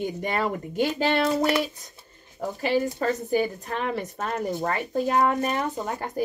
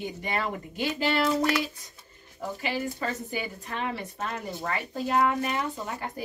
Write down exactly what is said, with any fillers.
get down with the get down with. Okay, this person said the time is finally right for y'all now. So like I said,